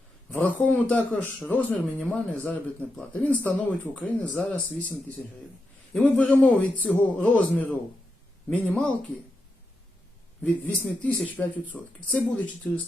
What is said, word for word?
Враховуємо також розмір мінімальної заробітної плати. Він становить в Україні зараз вісім тисяч гривень. І ми беремо від цього розміру мінімалки від вісім тисяч п'ять відсотків. Це буде чотириста